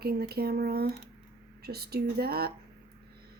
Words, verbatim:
the camera, just do that.